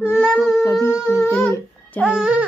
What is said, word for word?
को कभी अपनाते नहीं, चाहे